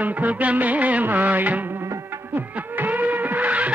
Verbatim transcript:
സുഖമേ മായം